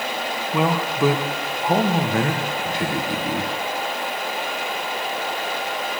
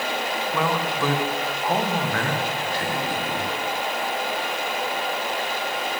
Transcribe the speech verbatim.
Well, but hold on a minute, continued the youth.